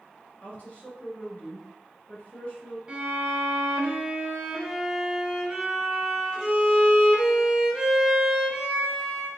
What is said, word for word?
Alto sopra will do, but first we'll